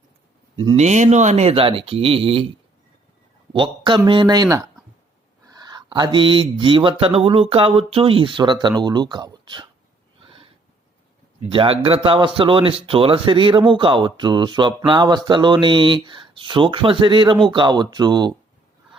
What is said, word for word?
నేను అనేదానికి ఒక్క మేనైనా అది జీవతనువులు కావచ్చు, ఈశ్వర తనువులు కావచ్చు, జాగ్రత్తావస్థలోని స్థూల శరీరము కావచ్చు, స్వప్నావస్థలోని సూక్ష్మ శరీరము కావచ్చు,